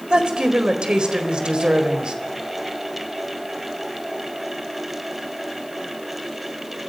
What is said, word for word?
Let's give him a taste of his deservings.